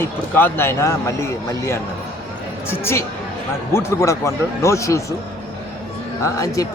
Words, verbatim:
ఇప్పుడు కాదు నాయన మళ్ళీ మళ్ళీ అన్నాడు. చిచ్చి నాకు బూట్లు కూడా కొనరు, నో షూస్ అని చెప్పి